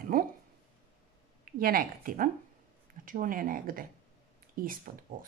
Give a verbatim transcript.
je negativan, znači on je negde ispod